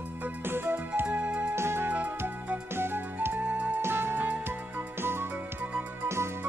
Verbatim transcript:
(no speech)